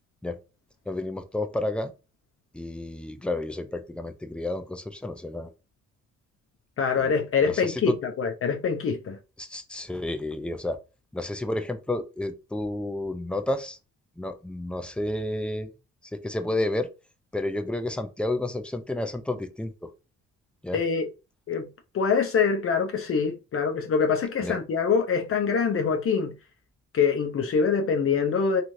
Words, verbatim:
Ya, nos vinimos todos para acá y claro, yo soy prácticamente criado en Concepción, o sea, Claro, eres, eres no sé si tú, penquista, pues, eres penquista. sí, o sea, no sé si por ejemplo eh, tú notas, no, no sé si es que se puede ver, pero yo creo que Santiago y Concepción tienen acentos distintos, ¿ya? Eh, eh, Puede ser, claro que sí, claro que sí. Lo que pasa es que Ya, Santiago es tan grande, Joaquín, que inclusive dependiendo de